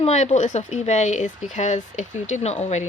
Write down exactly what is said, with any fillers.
why I bought this off eBay is because if you did not already